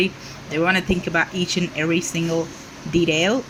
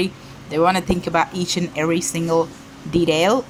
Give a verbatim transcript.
They want to think about each and every single detail